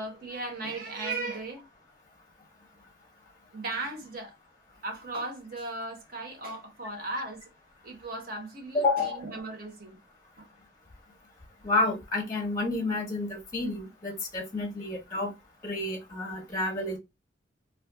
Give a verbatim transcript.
A clear night, and they danced across the sky o- for us. It was absolutely memorizing. Wow, I can only imagine the feeling. That's definitely a top tra- uh, travel